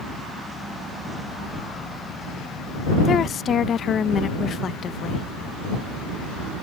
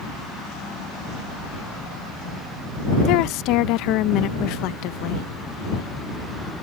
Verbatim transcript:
Thera stared at her a minute reflectively.